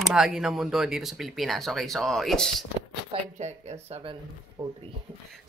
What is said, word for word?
bahagi ng mundo dito sa Pilipinas. Okay, so it's time check is seven oh three.